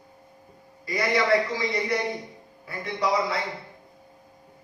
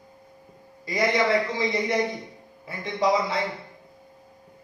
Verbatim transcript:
Air या vacuum में यही रहेगी नाइनटीन पावर नाइन।